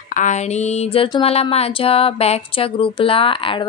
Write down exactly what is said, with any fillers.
आणि जर तुम्हाला माझ्या बॅगच्या ग्रुपला ॲड